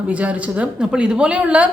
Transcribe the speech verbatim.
വിചാരിച്ചത്. അപ്പോൾ ഇതുപോലെയുള്ള